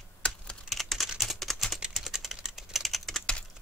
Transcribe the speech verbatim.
(no speech)